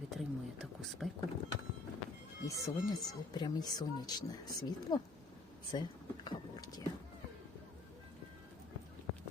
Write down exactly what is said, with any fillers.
Витримує таку спеку. І сонець, прямо і сонячне світло – це Хавортія.